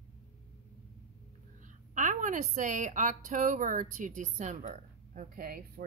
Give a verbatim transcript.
I want to say October to December, okay, for